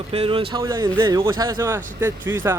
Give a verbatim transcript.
옆에는 샤워장인데 요거 샤워장 하실 때 주의사항